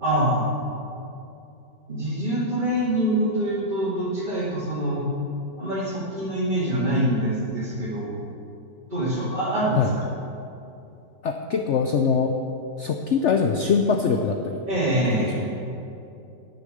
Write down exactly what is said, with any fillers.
ああ。自重トレーニングというと、どっちかいうと、その、あまり側筋のイメージはないんですですけど、どうでしょう？ああるんではい。すか？あ、結構その、側近ってあれですよね、瞬発力だったりっええてことですよね。ええええ。